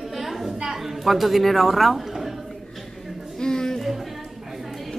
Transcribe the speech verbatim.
¿Cuánto dinero ha ahorrado?